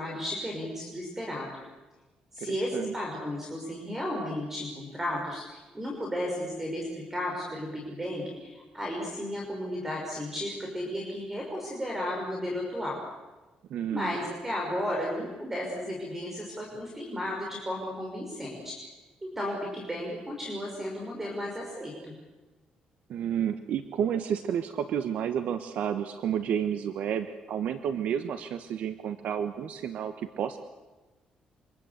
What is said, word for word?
trabalhos diferentes do esperado. Se esses Interessante. padrões fossem realmente encontrados e não pudessem ser explicados pelo Big Bang, aí sim a comunidade científica teria que reconsiderar o modelo atual. Hum, Mas, até agora, nenhuma dessas evidências foi confirmada de forma convincente. Então, o Big Bang continua sendo o modelo mais aceito. hum. E como esses telescópios mais avançados, como o James Webb, aumentam mesmo as chances de encontrar algum sinal que possa